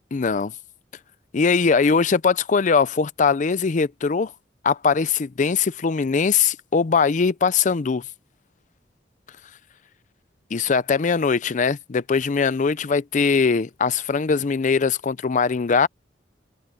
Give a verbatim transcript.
Não. E aí, aí hoje você pode escolher, ó, Fortaleza e Retrô, Aparecidense e Fluminense ou Bahia e Paysandu. Isso é até meia-noite, né? Depois de meia-noite vai ter as Frangas Mineiras contra o Maringá